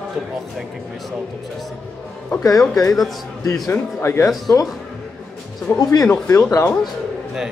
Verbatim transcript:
top acht denk ik meestal, top zestien. Oké, okay, oké, okay, dat is decent, I guess, toch? Zo, oefen je nog veel trouwens? Nee.